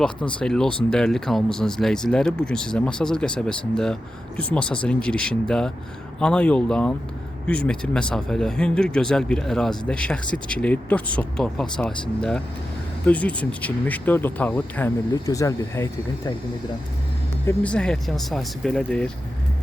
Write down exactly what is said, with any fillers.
Vaxtınız xeyirli olsun dəyərli kanalımızın izləyiciləri. Bugün sizə Masazır qəsəbəsində, düz Masazırın girişində, ana yoldan yüz metr məsafədə, hündür gözəl bir ərazidə şəxsi tikili dörd sot torpaq sahəsində özü üçün tikilmiş dörd otaqlı təmirli gözəl bir həyət evini təqdim edirəm. Evimizin həyətyanı sahəsi belədir.